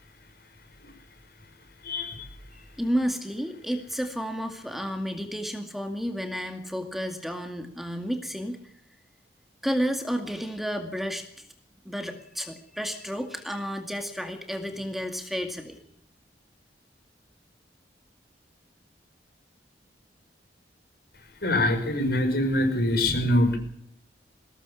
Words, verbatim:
Immersely, it's a form of uh, meditation for me when I am focused on uh, mixing colors or getting a brush, br- sorry, brush stroke uh, just right. Everything else fades away. Yeah, I can imagine my creation out